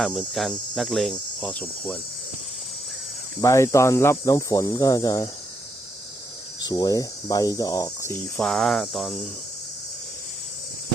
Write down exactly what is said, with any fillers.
เหมือนกันนักเลงพอสมควรใบตอนรับน้ำฝนก็จะสวยใบจะออกสีฟ้าตอน